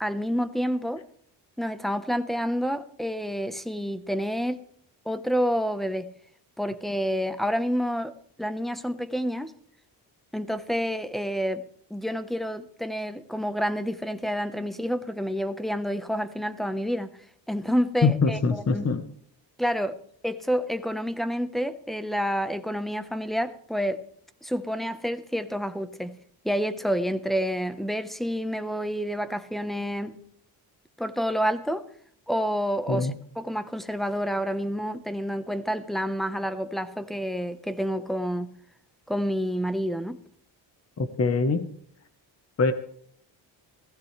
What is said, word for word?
al mismo tiempo nos estamos planteando eh, si tener otro bebé, porque ahora mismo las niñas son pequeñas, entonces eh, yo no quiero tener como grandes diferencias de edad entre mis hijos porque me llevo criando hijos al final toda mi vida. Entonces, eh, claro, esto económicamente, en la economía familiar, pues supone hacer ciertos ajustes. Y ahí estoy, entre ver si me voy de vacaciones por todo lo alto o, o ser un poco más conservadora ahora mismo, teniendo en cuenta el plan más a largo plazo que, que tengo con, con mi marido, ¿no? Ok. Pues